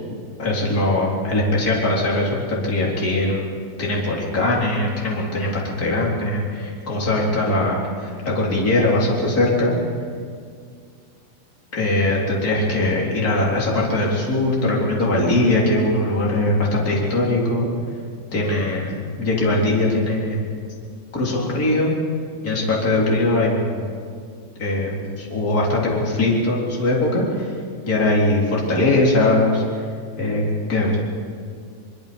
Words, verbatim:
Es el modo, el especial para hacer eso. Tendrías que ir, tienen volcanes, tienen montañas bastante grandes. Como sabes, está la, la cordillera bastante cerca. Eh, tendrías que ir a esa parte del sur. Te recomiendo Valdivia, que es un lugar bastante histórico. Tiene, ya que Valdivia tiene, cruza un río, y en esa parte del río hay, eh, hubo bastante conflicto en su época, y ahora hay fortalezas, eh, que